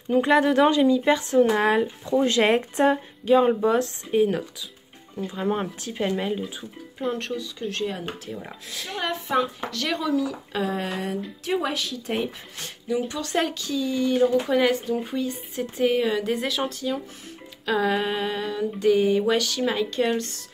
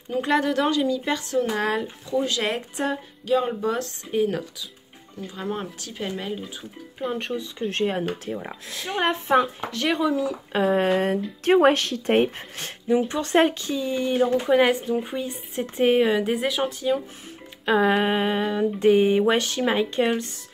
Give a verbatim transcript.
Donc là-dedans, j'ai mis Personal, Project, Girl Boss et Notes. Donc vraiment un petit pêle-mêle de tout, plein de choses que j'ai à noter, voilà. Sur la fin, j'ai remis euh, du washi tape. Donc pour celles qui le reconnaissent, donc oui, c'était euh, des échantillons euh, des Washi Michaels